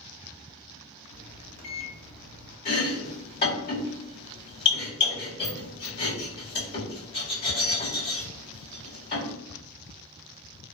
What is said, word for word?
(no speech)